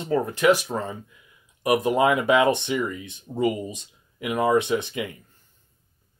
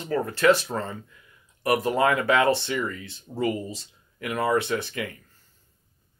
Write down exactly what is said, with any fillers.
more of a test run of the Line of Battle series rules in an R S S game.